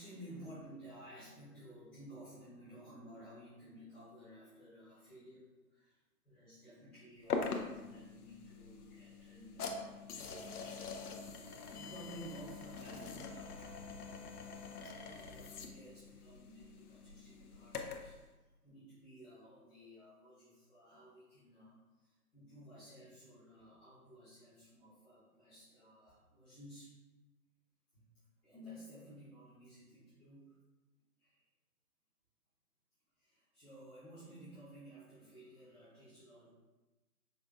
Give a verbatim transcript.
extremely important uh, aspect to think of when we're talking about how you can recover after uh, failure. So that's definitely uh, something that we need to look at. And uh, recovering of uh, after uh, failures become it becomes extremely hard for us. We need to be uh, on the uh, verge of uh, how we can uh, improve ourselves or uh, outdo ourselves from our uh, best uh, versions, and that's definitely not an easy thing to do. So emotionally recovering after failure uh, takes a lot of